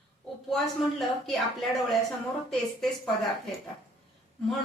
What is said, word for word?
उपवास म्हटलं की आपल्या डोळ्यासमोर तेच तेच पदार्थ येतात. म्हणून